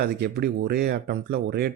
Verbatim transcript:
அதுக்கு எப்படி ஒரே அட்டம்ப்டில் ஒரே